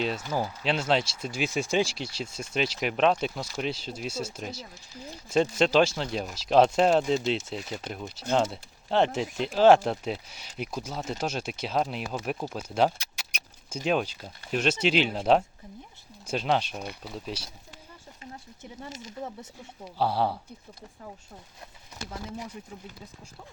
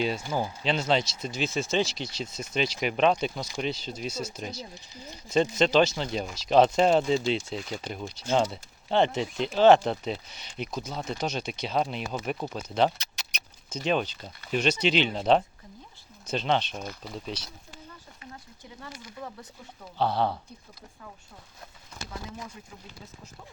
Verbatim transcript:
Ну, я не знаю, чи це дві сестрички, чи сестричка і братик, але скоріше, що дві сестрички. Це, це точно дівчинка. А це, а де, дивіться, яке пригуче. А, де? А, ти, ти, а, та ти. І кудлати теж таке гарне його викупити, так? Да? Це дівчинка. І вже стерильна, так? Да? Це ж наша подопічна. Це не наша, це наша ветеринар зробила безкоштовно. Ага. Ті, хто писав, що хіба не можуть робити безкоштовно,